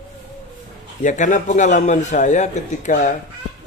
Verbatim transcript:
Ya karena pengalaman saya ketika